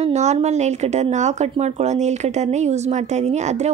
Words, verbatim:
Normal nail cutter ನಾವು cut ಮಾಡ್ಕೊಳ್ಳೋ nail ಕಟರ್ನೇ use ಮಾಡ್ತಾ ಇದ್ದೀನಿ. ಆದರೆ